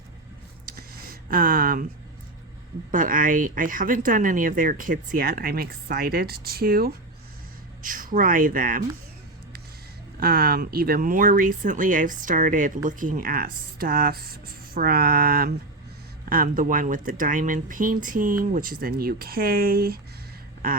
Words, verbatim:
Um, but I, I haven't done any of their kits yet. I'm excited to try them. Um, even more recently, I've started looking at stuff from um, the one with the diamond painting, which is in U K.